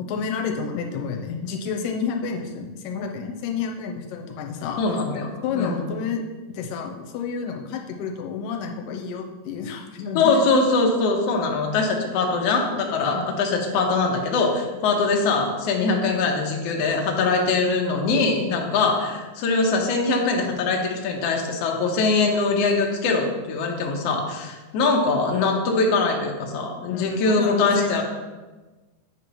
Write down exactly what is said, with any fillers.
求められてもねって思うよね。時給せんにひゃくえんの人に、せんごひゃくえんせんにひゃくえんの人とかにさ、そうなんだよ。そういうのを求めてさ、うん、そういうのが返ってくると思わない方がいいよっていうの。そうそうそうそう、そうなの。私たちパートじゃん。だから私たちパートなんだけど、パートでさ、せんにひゃくえんぐらいの時給で働いてるのに、なんか、それをさ、せんにひゃくえんで働いてる人に対してさ、ごせんえんの売り上げをつけろって言われてもさ、なんか納得いかないというかさ、時給を対して